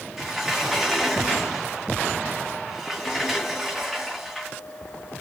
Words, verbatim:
(no speech)